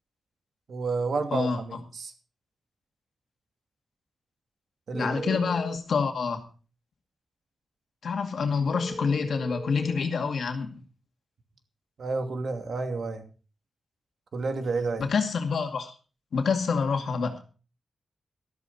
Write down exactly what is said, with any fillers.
و... واربع اه اه. وخميس. ده على كده بقى يا اسطى. تعرف انا ما بروحش كليه، انا بقى كليتي بعيده قوي يا عم. ايوه كلها، ايوه ايوه، كلها دي بعيدة ايوه. بكسل بقى اروح، بكسل اروحها بقى.